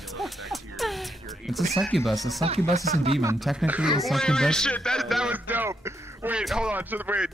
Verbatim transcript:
It's a succubus. A succubus is a demon. Technically, a succubus. Wait, wait, shit, that, that was dope. Wait, hold on. So, wait,